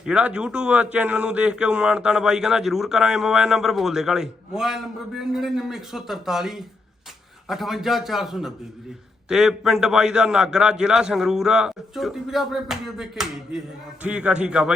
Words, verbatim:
ਜਿਹੜਾ YouTube channel ਨੂੰ ਦੇਖ ਕੇ ਮਾਨਤਾਨ ਬਾਈ ਕਹਿੰਦਾ ਜ਼ਰੂਰ ਕਰਾਂਗੇ। ਮੋਬਾਈਲ ਨੰਬਰ ਬੋਲ ਦੇ ਕਾਲੇ। ਮੋਬਾਈਲ ਨੰਬਰ ਵੀ ਨੜਿਨਵੇਂ ਇੱਕ ਸੌ ਤਰਤਾਲੀ ਅਠਵੰਜਾ ਚਾਰ ਸੌ ਨੱਬੇ ਵੀਰੇ। ਤੇ ਪਿੰਡ ਬਾਈ ਦਾ ਨਾਗਰਾ, ਜ਼ਿਲ੍ਹਾ ਸੰਗਰੂਰ। ਝੋਟੀ ਵੀਰੇ ਆਪਣੇ ਪਿੰਡ ਵੇਖੇ ਗਈ ਜੀ। ਠੀਕ ਆ ਠੀਕ ਆ ਬਾਈ।